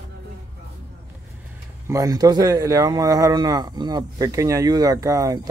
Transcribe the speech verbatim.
Bueno, entonces le vamos a dejar una, una pequeña ayuda acá.